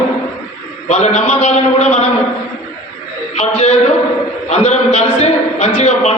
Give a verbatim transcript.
వాళ్ళ నమ్మకాలను కూడా మనం హట్ చేయొద్దు. అందరం కలిసి మంచిగా